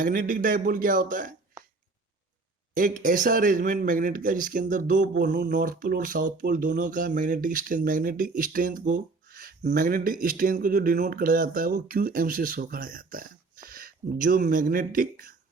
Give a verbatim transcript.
Magnetic dipole क्या होता है? एक ऐसा अरेंजमेंट मैग्नेट का जिसके अंदर दो पोल हो, नॉर्थ पोल और साउथ पोल दोनों का मैग्नेटिक स्ट्रेंथ मैग्नेटिक स्ट्रेंथ को मैग्नेटिक स्ट्रेंथ को जो डिनोट करा जाता है वो क्यू एम से शो करा जाता है। जो मैग्नेटिक